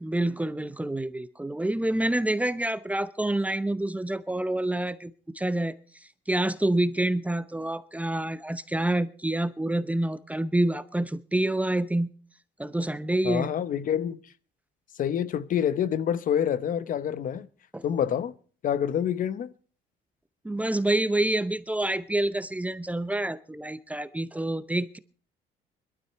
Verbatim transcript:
बिल्कुल, बिल्कुल भाई, बिल्कुल। वही वही मैंने देखा कि आप रात को ऑनलाइन हो तो सोचा कॉल वॉल लगा के पूछा जाए कि आज तो वीकेंड था तो आप आ, आज क्या किया पूरे दिन, और कल भी आपका छुट्टी होगा आई थिंक। कल तो संडे ही हाँ है। हाँ, वीकेंड सही है, छुट्टी रहती है, दिन भर सोए रहते हैं और क्या करना है। तुम बताओ क्या करते हो वीकेंड में। बस वही वही, अभी तो आईपीएल का सीजन चल रहा है तो लाइक अभी तो देख के